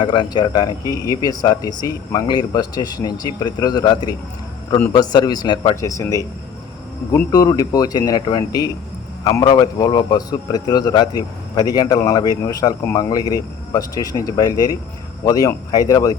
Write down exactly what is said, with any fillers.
నగరానికి చేరడానికి APSRTC Mangalagiri bus station నుంచి ప్రతిరోజు రాత్రి రెండు బస్ సర్వీసులను ఏర్పాటు చేసింది. గుంటూరు డిపోకు చెందినటువంటి అమరావతి వోల్వో బస్సు ప్రతిరోజు రాత్రి పది గంటల నలభై ఐదు నిమిషాలకు మంగళగిరి బస్ స్టేషన్ నుంచి బయలుదేరి ఉదయం హైదరాబాద్